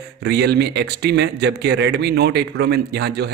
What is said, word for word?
Realme X T में, जबकि Redmi Note eight Pro में यहाँ जो है